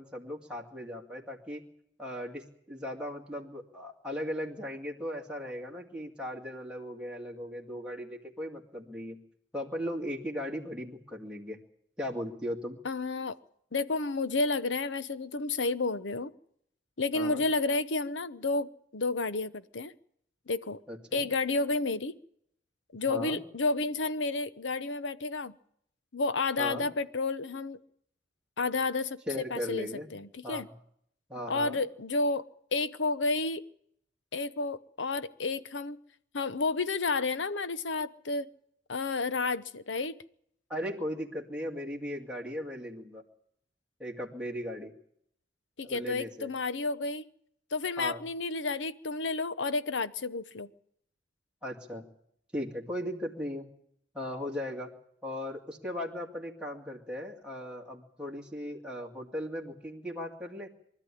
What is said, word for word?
सब लोग साथ में जा पाए, ताकि अ, डिस ज्यादा मतलब अलग अलग जाएंगे तो ऐसा रहेगा ना कि चार जन अलग हो गए अलग हो गए, दो गाड़ी लेके कोई मतलब नहीं है। तो अपन लोग एक ही गाड़ी बड़ी बुक कर लेंगे, क्या बोलती हो तुम? आ, देखो मुझे लग रहा है, वैसे तो तुम सही बोल रहे हो, लेकिन मुझे हाँ। लग रहा है कि हम ना दो दो गाड़ियां करते हैं। देखो, अच्छा। एक गाड़ी हो गई मेरी, जो भी हाँ। जो भी इंसान मेरे गाड़ी में बैठेगा वो आधा आधा हाँ। पेट्रोल हम आधा आधा सबसे शेयर कर पैसे ले लेंगे। सकते हैं, ठीक हाँ। है। हाँ। और हाँ। जो एक हो गई, एक हो, और एक हम हम वो भी तो जा रहे हैं ना हमारे साथ, अ, राज, राइट। अरे कोई दिक्कत नहीं है, मेरी भी एक गाड़ी है, मैं ले लूंगा एक, अब मेरी गाड़ी ठीक है, तो लेने एक से। तुम्हारी हो गई, तो फिर मैं अपनी हाँ। नहीं ले जा रही, एक तुम ले लो और एक राज से पूछ लो। अच्छा ठीक है, कोई दिक्कत नहीं है। हाँ हो जाएगा। और उसके बाद में अपन एक काम करते हैं, अ, अब थोड़ी सी अ, होटल में बुकिंग की बात कर ले।